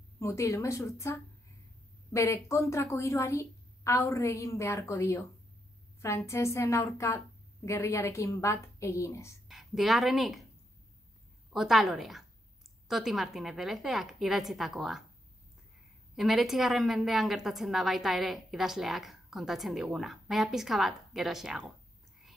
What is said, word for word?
mutil-umezurtza, bere kontrako giroari aurre egin beharko dio, frantsesen aurka gerriarekin bat eginez. Bigarrenik, Otalorea, Toti Martinez de Lezeak idatzitakoa. Hemeretzigarren mendean gertatzen da baita ere idazleak kontatzen diguna, baina pizka bat geroxeago.